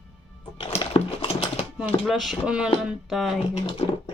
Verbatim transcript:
Mag-blush on na lang tayo.